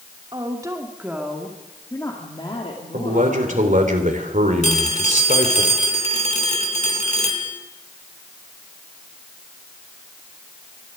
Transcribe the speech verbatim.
Oh, don't go. You're not mad at me. From ledger to ledger they hurry me to stifle.